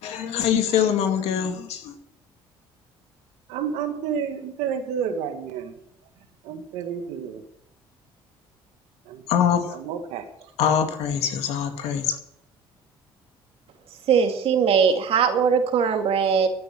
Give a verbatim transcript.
How you feeling, mama girl? I'm I'm feeling feeling good right now. I'm feeling good. I'm, all, I'm okay. All praises, all praises. Sis, she made hot water cornbread,